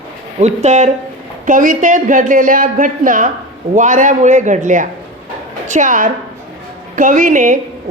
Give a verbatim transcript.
उत्तर कवितेत घडलेल्या घटना वाऱ्यामुळे घडल्या. चार कवीने